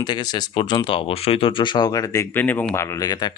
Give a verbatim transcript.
থেকে শেষ পর্যন্ত অবশ্যই ধৈর্য সহকারে দেখবেন এবং ভালো লেগে থাকে